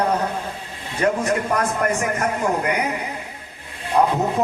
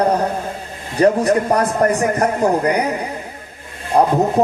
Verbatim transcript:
जब उसके पास पैसे खत्म हो गए, अब भूखों